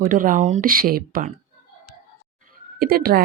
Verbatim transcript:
ഒരു റൗണ്ട് ഷേപ്പാണ്. ഇത് ഡ്രാ